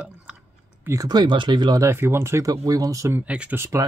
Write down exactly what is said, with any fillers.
You could pretty much leave it like that if you want to, but we want some extra splash